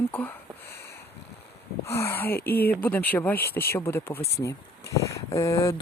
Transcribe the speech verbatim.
І будемо ще бачити, що буде по весні.